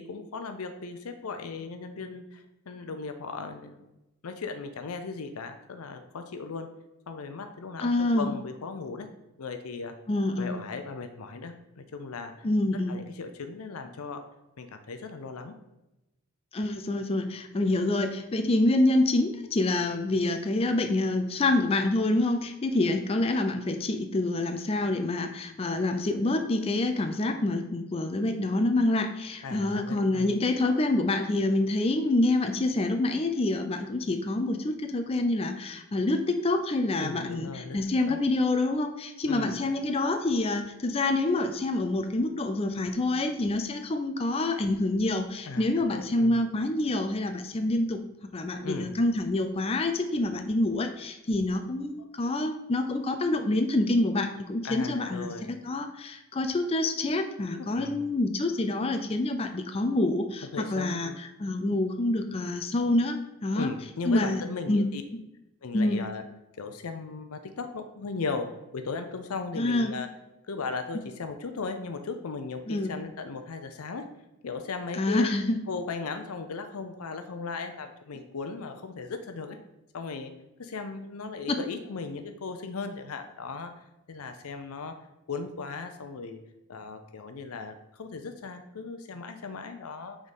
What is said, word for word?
Cũng khó làm việc vì sếp gọi nhân nhân viên, ưm, đồng nghiệp họ nói chuyện mình chẳng nghe thấy gì cả, rất là khó chịu luôn. Xong rồi mắt thì lúc nào cũng phập phồng Ừm. vì khó ngủ đấy, người thì, à, Ừm, uể ừm. oải và mệt mỏi nữa. Nói chung là Ừm, tất cả những ừm. cái triệu chứng đấy làm cho mình cảm thấy rất là lo lắng. À, rồi, rồi, mình hiểu rồi. Vậy thì nguyên nhân chính á chỉ là vì, à, cái, a, bệnh, ờ, xoang của bạn thôi, đúng không? Thế thì, à, có lẽ là bạn phải trị từ làm sao để mà, ờ, làm dịu bớt đi cái cảm giác mà, ừm, của cái bệnh đó nó mang lại. À, ra Ờ, vậy. còn, à, Ừm. những cái thói quen của bạn thì, ờ, mình thấy mình nghe bạn chia sẻ lúc nãy ấy thì, ờ, bạn cũng chỉ có một chút cái thói quen như là, à, lướt TikTok hay là Ừm, đúng bạn, rồi, lướt à, xem các TikTok. video đó, đúng không? Khi mà bạn Ừm. xem những cái đó thì, ờ, thực ra nếu mà bạn xem ở một cái mức độ vừa phải thôi ấy thì nó sẽ không có ảnh hưởng nhiều. À, Nếu mà bạn xem, ừm. ơ, quá nhiều hay là bạn xem liên tục hoặc là bạn bị, ờ, Ừm. căng thẳng nhiều quá ấy trước khi mà bạn đi ngủ ấy, thì nó cũng có nó cũng có tác động đến thần kinh của bạn, thì cũng khiến cho À, bạn là sẽ rồi. có có chút, ơ, stress và có Ừm. một chút gì đó là khiến cho bạn bị khó ngủ, Thật vậy hoặc sao? là, Ừm. ờ, ngủ không được, ờ, sâu nữa. Đó, Ừm, nhưng nhưng với bản mà thân mình ấy ừm, thì mình lại, ừm. ờ, kiểu, xem, a, TikTok nó cũng hơi nhiều. Buổi tối ăn cơm xong thì mình, À. à, cứ bảo là thôi chỉ xem một chút thôi ấy, nhưng một chút của mình nhiều khi Ừ. xem đến tận một hai giờ sáng ấy. Kiểu, xem mấy À. cái video bay ngắn xong cứ lắc hông qua lắc hông lại ấy, làm cho mình cuốn mà không thể dứt ra được ấy. Xong rồi cứ xem nó lại gợi ý cho mình những cái cô xinh hơn chẳng hạn. Đó, thế là xem nó cuốn quá xong rồi, ờ, kiểu như là, không thể dứt ra, cứ xem mãi, xem mãi, đó.